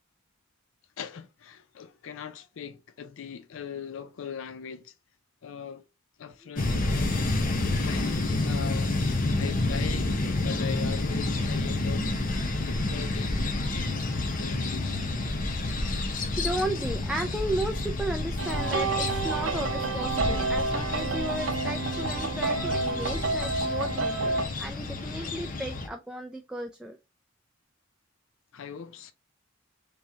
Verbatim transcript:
cannot speak the uh, local language uh, uh, fluently. Uh, I try, but I always end up forgetting. Don't they? I think most people understand that it's not always possible. As long as you are respectful and try to engage, that's what matters. And you definitely pick up on the culture. I hope